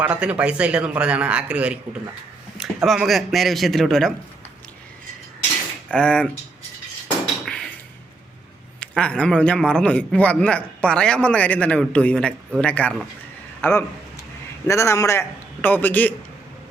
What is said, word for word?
പടത്തിന് പൈസ ഇല്ലെന്നും പറഞ്ഞാണ് ആക്രി വാരി കൂട്ടുന്നത്. അപ്പോൾ നമുക്ക് നേരെ വിഷയത്തിലോട്ട് വരാം. ആ നമ്മൾ ഞാൻ മറന്നുപോയി, വന്ന പറയാൻ വന്ന കാര്യം തന്നെ വിട്ടു ഇവനെ ഇവനെ കാരണം. അപ്പം ഇന്നത്തെ നമ്മുടെ ടോപ്പിക്ക്